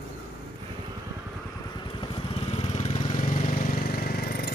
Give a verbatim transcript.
(no speech)